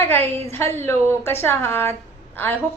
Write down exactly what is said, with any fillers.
Guys hello, कशा आहात? I hope